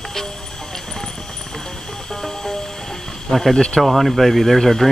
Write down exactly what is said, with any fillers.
Like I just told Honey Baby, there's our dream.